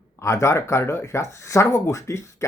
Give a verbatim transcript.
आधार card ह्या सर्व गोष्टी